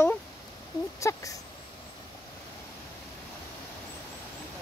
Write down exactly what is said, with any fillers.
Woodchucks.